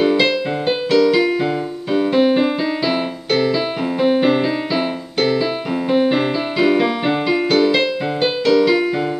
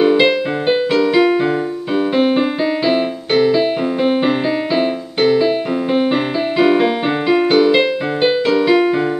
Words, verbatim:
(no speech)